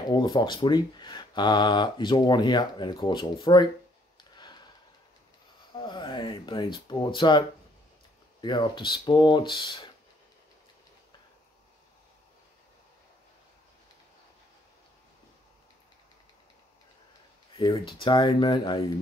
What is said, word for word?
All the Fox footy uh, is all on here, and of course all free. Uh, been sports. So you go up to sports. Here, entertainment. Are you